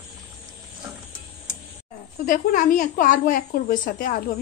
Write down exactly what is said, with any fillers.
তো দেখুন আমি একটু আলু অ্যাড করবো এর সাথে, আলু আমি